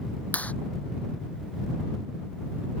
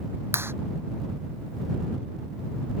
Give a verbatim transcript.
(no speech)